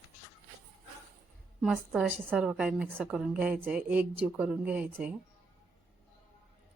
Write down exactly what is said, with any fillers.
मस्त असे सर्व काही मिक्स करून घ्यायचे, एक जीव करून घ्यायचे.